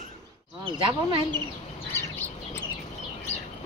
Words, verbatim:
যাব না